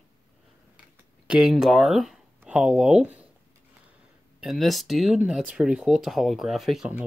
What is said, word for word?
Gengar, holo. And this dude, that's pretty cool. It's a holographic. Don't know